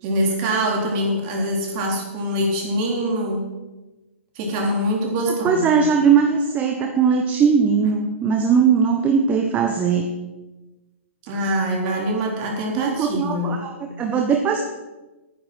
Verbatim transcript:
de Nescau, eu também às vezes faço com leite ninho, fica muito Ah, pois é, gostoso. já vi uma receita com leite ninho, mas eu não não tentei fazer. Ai, vale uma a tentativa. Eu vou depois